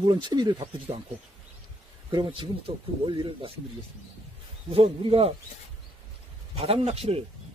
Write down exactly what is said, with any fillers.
물론 체비를 바꾸지도 않고. 그러면 지금부터 그 원리를 말씀드리겠습니다. 우선 우리가 바닥 낚시를